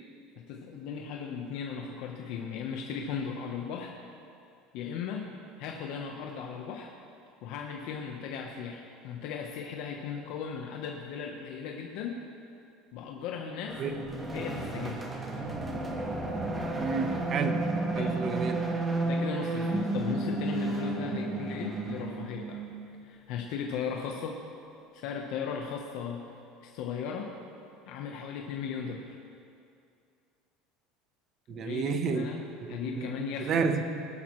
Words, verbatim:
انت قدامي حاجه من اتنين انا فكرت فيهم، يا اما اشتري فندق على البحر، يا اما هاخد انا الارض على البحر وهعمل فيها منتجع سياحي. المنتجع السياحي ده هيكون مكون من عدد فيلل قليله جدا باجرها للناس هي تستجيب. حلو حلو جميل. ده كده نص الفلوس. طب النص التاني من الفلوس ده هيكون ايه؟ رفاهيه بقى. هشتري طياره خاصه، سعر الطياره الخاصه الصغيره عامل حوالي اتنين مليون دولار. جميل. اجيب كمان يخت.